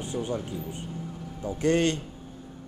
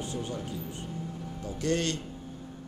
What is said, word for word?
os seus arquivos. Tá ok?